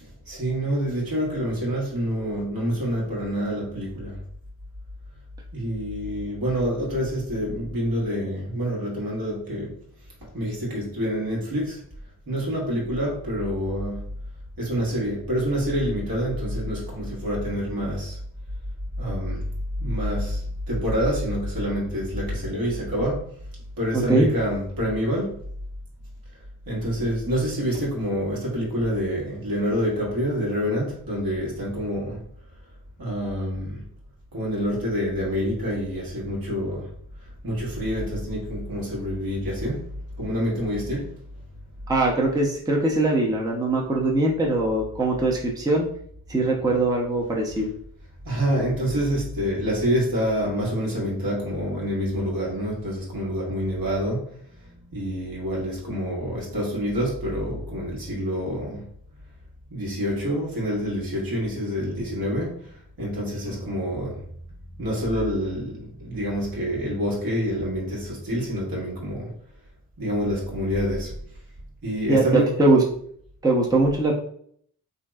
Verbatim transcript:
Sí, no, de hecho, ahora que lo mencionas, no, no me suena para nada la película. Y bueno, otra vez este, viendo de, bueno, retomando que me dijiste que estuviera en Netflix, no es una película, pero es una serie, pero es una serie limitada, entonces no es como si fuera a tener más, um, más temporadas, sino que solamente es la que salió y se acaba, pero es okay. American Primeval. Entonces, no sé si viste como esta película de Leonardo DiCaprio, de Revenant, donde están como, um, como en el norte de, de América y hace mucho, mucho frío, entonces tienen que como sobrevivir y así, como un ambiente muy hostil. Ah, creo que, es, creo que sí la vi, la verdad no me acuerdo bien, pero como tu descripción, sí recuerdo algo parecido. Ajá, entonces este, la serie está más o menos ambientada como en el mismo lugar, ¿no? Entonces es como un lugar muy nevado. Y igual es como Estados Unidos, pero como en el siglo dieciocho, finales del dieciocho, inicios del diecinueve. Entonces es como, no solo el, digamos que el bosque y el ambiente es hostil, sino también como, digamos, las comunidades. Y ¿Y a esta... ti te gustó, te gustó mucho la